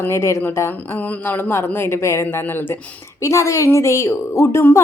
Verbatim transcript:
പറഞ്ഞുതരായിരുന്നു കേട്ടോ, നമ്മൾ മറന്നു അതിൻ്റെ പേരെന്താണെന്നുള്ളത്. പിന്നെ അത് കഴിഞ്ഞ് ഇതേ ഉടുമ്പ്